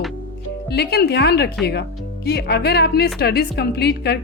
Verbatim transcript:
लेकिन ध्यान रखिएगा कि अगर आपने स्टडीज़ कंप्लीट कर